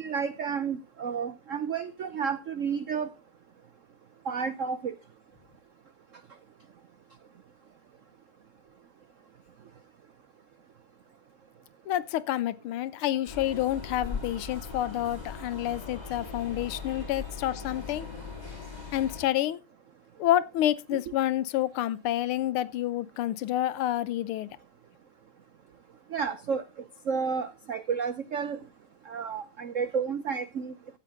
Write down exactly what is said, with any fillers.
like I'm uh, I'm going to have to read a part of it. That's a commitment. I usually don't have patience for that unless it's a foundational text or something I'm studying. What makes this one so compelling that you would consider a reread? Yeah, so it's uh, psychological uh, undertones. I think